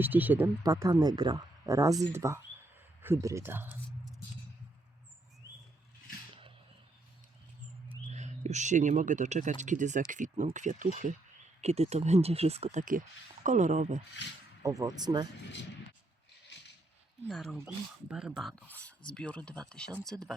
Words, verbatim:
trzydzieści siedem Pata Negra razy dwa hybryda. Już się nie mogę doczekać, kiedy zakwitną kwiatuchy, kiedy to będzie wszystko takie kolorowe, owocne. Na rogu Barbados, zbiór dwa tysiące dwudziesty.